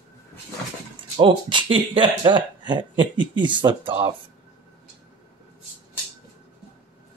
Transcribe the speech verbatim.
Oh, gee, he slipped off.